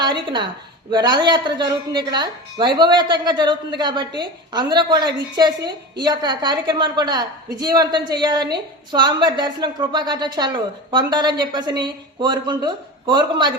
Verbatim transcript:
తారీఖున రథయాత్ర జరుగుతుంది, ఇక్కడ వైభవేతంగా జరుగుతుంది కాబట్టి అందరూ కూడా విచ్చేసి ఈ యొక్క కార్యక్రమాన్ని కూడా విజయవంతం చేయాలని, స్వామివారి దర్శనం కృపా కటాక్షాలు పొందాలని చెప్పేసి కోరుకుంటూ కోరుకు మాది